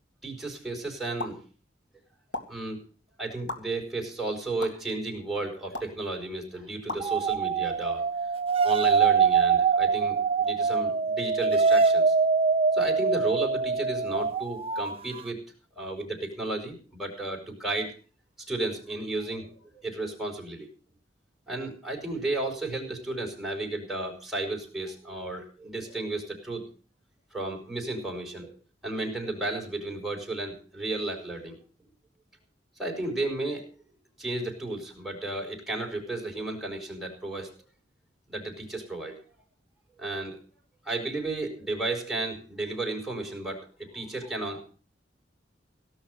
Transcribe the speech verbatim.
teachers faces an Mm, I think they face also a changing world of technology, means the, due to the social media, the online learning, and I think due to some digital distractions. So I think the role of the teacher is not to compete with uh, with the technology, but uh, to guide students in using it responsibly. And I think they also help the students navigate the cyberspace or distinguish the truth from misinformation and maintain the balance between virtual and real life learning. So I think they may change the tools, but uh, it cannot replace the human connection that provides that the teachers provide. And I believe a device can deliver information, but a teacher cannot